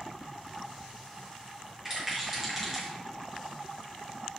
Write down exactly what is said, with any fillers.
(no speech)